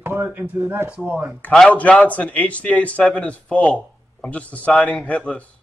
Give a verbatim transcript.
put into the next one. Kyle Johnson, H C A seven is full. I'm just assigning hit list.